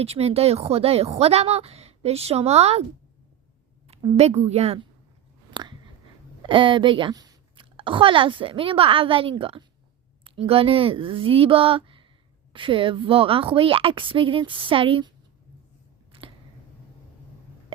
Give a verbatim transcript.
اچیومنت‌های خدای خودم رو به شما بگویم بگم. خلاصه میریم با اولین گان، این گان زیبا که واقعا خوبه. یه عکس بگیرین سریع.